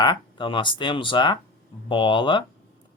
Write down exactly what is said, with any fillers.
Tá? Então, nós temos a bola